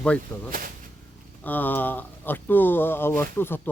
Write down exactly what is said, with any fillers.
ಬೈತದ ಅಷ್ಟು ಅವು ಅಷ್ಟು ಸತ್ತು